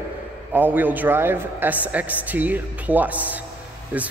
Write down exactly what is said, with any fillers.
all-wheel drive S X T Plus.